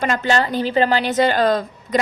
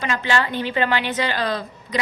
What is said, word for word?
पण आपला नेहमीप्रमाणे जर